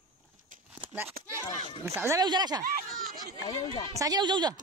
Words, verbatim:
Nggak. Saya ujar aja. Saya ujar. Saya ujar ujar.